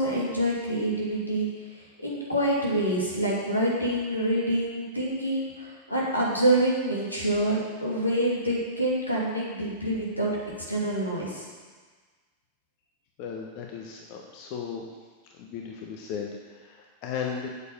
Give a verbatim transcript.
enjoy creativity in quiet ways like writing, reading, thinking, or observing nature where they can connect deeply without external noise. Well, that is um, so beautifully said. And